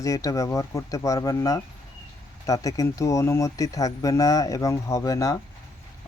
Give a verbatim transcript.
যে এটা ব্যবহার করতে পারবেন না, তাতে কিন্তু অনুমতি থাকবে না এবং হবে না।